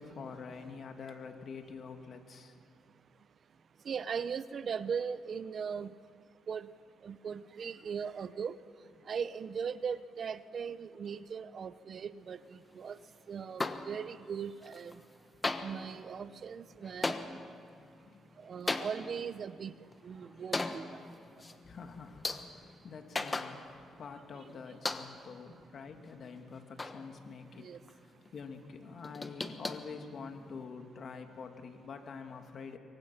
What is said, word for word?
for any other creative outlets? See, I used to dabble in uh, pot- pottery year ago. I enjoyed the tactile nature of it, but it was uh, very good, and my options were uh, always a bit mm, wobbly. That's a part of the charm, though, right? The imperfections make it Yes. unique. I always want to try pottery, but I'm afraid